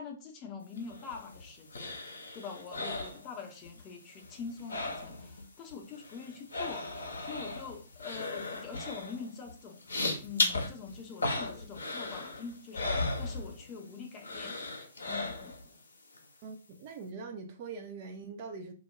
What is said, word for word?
那之前呢，我明明有大把的时间，对吧？我有大把的时间可以去轻松完成，但是我就是不愿意去做，所以我就呃，而且我明明知道这种，嗯，这种就是我自己的这种做法，嗯，就是，但是我却无力改变。嗯，那你知道你拖延的原因到底是